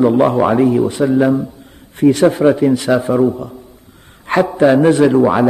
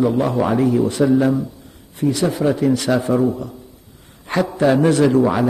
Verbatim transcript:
صلى الله عليه وسلم في سفرة سافروها حتى نزلوا على